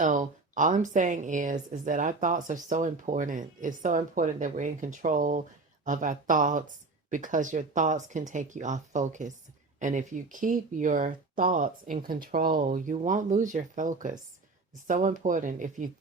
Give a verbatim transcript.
So all I'm saying is, is that our thoughts are so important. It's so important that we're in control of our thoughts, because your thoughts can take you off focus. And if you keep your thoughts in control, you won't lose your focus. It's so important. If you